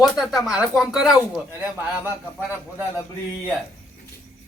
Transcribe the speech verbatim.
પોતા મારે કોમ કરાવવું. અરે મારામાં કપાના ફોડા લબડી યાર.